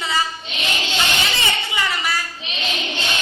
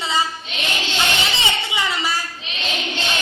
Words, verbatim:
எடுத்துக்கலாம் நம்ம